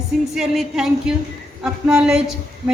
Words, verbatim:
Sincerely thank you, acknowledge my